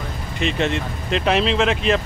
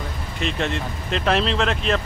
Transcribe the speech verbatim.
ठीक है जी। तो टाइमिंग वगैरह की है